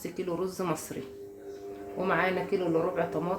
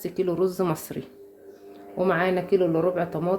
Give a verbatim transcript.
كيلو رز مصري، ومعانا كيلو الا ربع طماطم